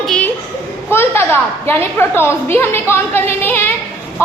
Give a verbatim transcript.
की कुल तादाद यानी प्रोटॉन्स भी हमने काउंट कर लेने हैं